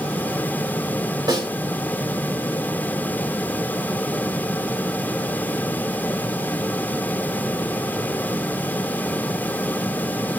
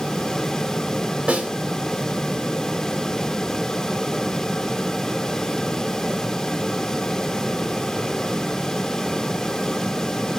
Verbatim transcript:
(no speech)